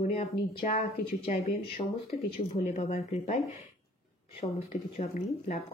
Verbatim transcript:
মনে আপনি যা কিছু চাইবেন সমস্ত কিছু ভোলে বাবার কৃপায় সমস্ত কিছু আপনি লাভ